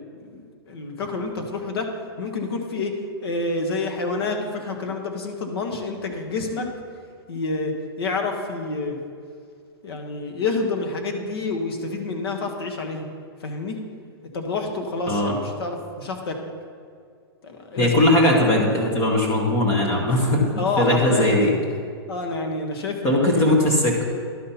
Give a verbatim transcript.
الكوكب اللي انت هتروحه ده ممكن يكون فيه ايه آه زي حيوانات وفاكهه والكلام ده، بس انت تضمنش انت جسمك يعرف يعني يهضم الحاجات دي ويستفيد منها وتعرف تعيش عليها، فاهمني؟ انت رحت وخلاص يعني مش هتعرف، مش هتاكل. هي كل حاجه هتبقى هتبقى مش مضمونه يعني عامه في رحله زي دي. اه يعني انا شايف انت ممكن تموت في السكه.